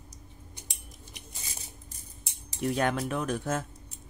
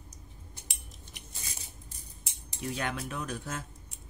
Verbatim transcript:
Chiều dài mình đo được ha.